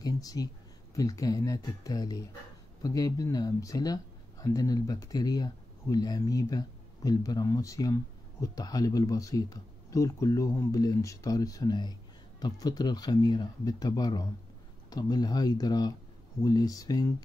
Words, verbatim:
كنسي في الكائنات التالية. فجايب لنا أمثلة، عندنا البكتيريا والأميبا والبراموسيوم والطحالب البسيطة، دول كلهم بالانشطار الثنائي. طب فطر الخميرة بالتبرعم، طب الهايدرا والإسفنج